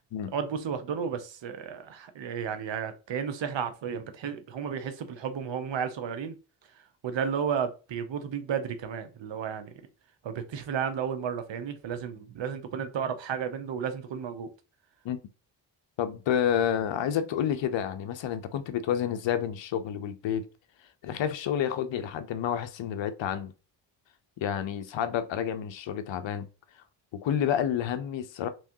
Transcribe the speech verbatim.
مم. اه تبوسوا واحضنوا بس آه، يعني كأنه سحر حرفيا، بتحس هما بيحسوا بالحب وهم هم عيال صغيرين. وده اللي هو بيربطوا بيك بدري كمان، اللي هو يعني هو بيكتشف العالم لأول مرة، فاهمني؟ فلازم لازم تكون انت أقرب حاجة منه، ولازم تكون موجود. مم. طب آه، عايزك تقول لي كده، يعني مثلا انت كنت بتوازن ازاي بين الشغل والبيت؟ انا خايف الشغل ياخدني لحد ما واحس اني بعدت عنه. يعني ساعات ببقى راجع من الشغل تعبان، وكل بقى اللي همي الصراحة